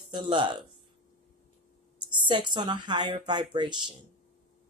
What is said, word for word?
the love. Sex on a higher vibration.